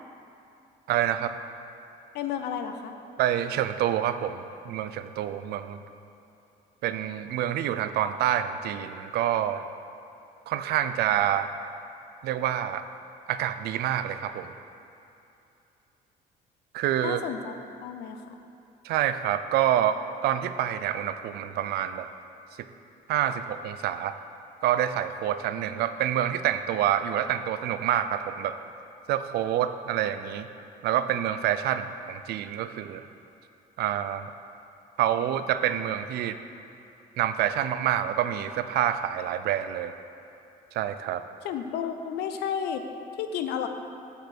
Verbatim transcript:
อะไรนะครับไปเมืองอะไรเหรอคะไปเฉิงตูครับผมเมืองเฉิงตูเมืองเป็นเมืองที่อยู่ทางตอนใต้ของจีนก็ค่อนข้างจะเรียกว่าอากาศดีมากเลยครับผมคือน่าสนใจมากเลยค่ะใช่ครับก็ตอนที่ไปเนี่ยอุณหภูมิมันประมาณแบบสิบห้าสิบหกองศาก็ได้ใส่โค้ทชั้นหนึ่งก็เป็นเมืองที่แต่งตัวอยู่แล้วแต่งตัวสนุกมากครับผมแบบเสื้อโค้ทอะไรอย่างนี้แล้วก็เป็นเมืองแฟชั่นของจีนก็คืออ่าเขาจะเป็นเมืองที่นำแฟชั่นมากๆแล้วก็มีเสื้อผ้าขายหลายแบรนด์เลยใช่ครับเฉิงตูไม่ใช่ที่กินอร่อย